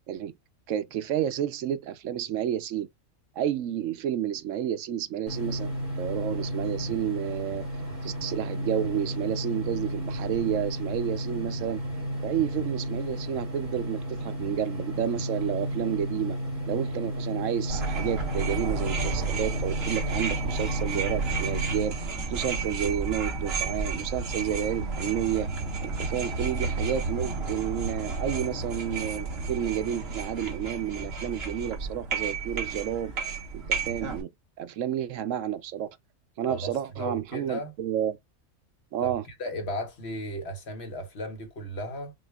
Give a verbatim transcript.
يعني ك- كفايه سلسله افلام اسماعيل ياسين. اي فيلم لاسماعيل ياسين، اسماعيل ياسين مثلا في الطيران، اسماعيل ياسين آه، في السلاح الجوي، اسماعيل ياسين قصدي في البحريه، اسماعيل ياسين مثلا في اي فيلم اسماعيل ياسين هتقدر انك تضحك من قلبك. ده مثلا لو افلام قديمه. لو انت مثلا عايز حاجات قديمه زي مسلسلات، فقلت لك عندك مسلسل زي رأفت الهجان، مسلسل زي موت وطعام، مسلسل زي العيله الحلميه. انت فاهم، كل دي حاجات ممكن آه، اي مثلا فيلم جديد لعادل امام من الافلام الجميله بصراحه زي طيور الظلام. انت نعم. فاهم، افلام ليها معنى بصراحه. فانا خلاص بصراحه لو محمد. كده، لو اه كده ابعت لي اسامي الافلام دي كلها